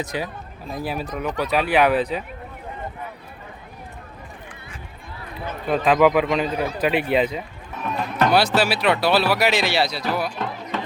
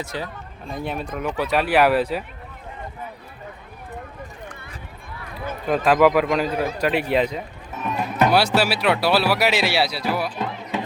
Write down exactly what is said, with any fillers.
છે અને અહીંયા મિત્રો લોકો ચાલી આવે છે. તો ધાબા પર પણ મિત્રો ચડી ગયા છે. મસ્ત મિત્રો ઢોલ વગાડી રહ્યા છે. જુઓ